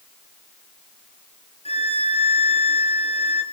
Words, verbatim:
(no speech)